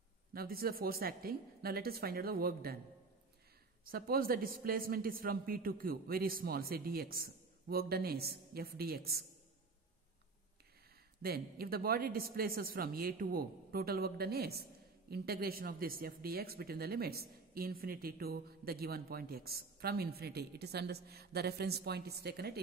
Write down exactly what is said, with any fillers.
Now this is the force acting. Now let us find out the work done. Suppose the displacement is from P to Q, very small, say dx. Work done is F dx. Then if the body displaces from A to O, total work done is integration of this F dx between the limits infinity to the given point x. From infinity, it is under the reference point is taken at